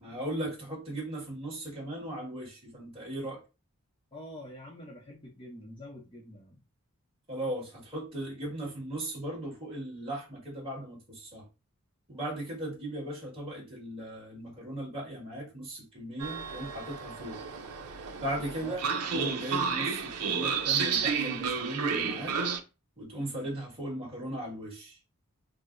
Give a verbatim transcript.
هقول لك تحط جبنة في النص كمان وعلى الوش، فانت ايه رأيك؟ اه يا عم انا بحب الجبنه، نزود جبنه يا عم. خلاص هتحط جبنة في النص برضو فوق اللحمة كده بعد ما تفصها. وبعد كده تجيب يا باشا طبقة ال- المكرونة الباقية معاك نص الكمية، تقوم حاططها فوق. بعد كده Platform تقوم جايب five نص for الكمية the التانية اللي مستوية sixteen oh three معاك، first. وتقوم فاردها فوق المكرونة على الوش.